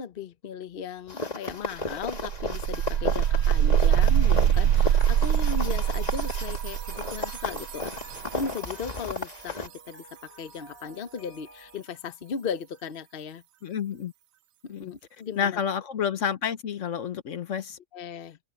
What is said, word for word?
Lebih milih yang, apa ya, mahal tapi bisa dipakai jangka panjang gitu kan, atau yang biasa aja sesuai kayak kebutuhan kita gitu. Kan bisa juga kalau misalkan kita bisa pakai jangka panjang tuh jadi investasi juga gitu kan ya, Kak, ya. Mhm mhm. Mhm, Mhm. itu Nah, gimana? kalau aku belum sampai sih kalau untuk invest. Oke.